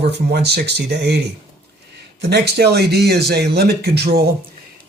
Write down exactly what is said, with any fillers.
from one sixty to eighty. The next L E D is a limit control.